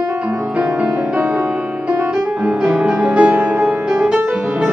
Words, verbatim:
(no speech)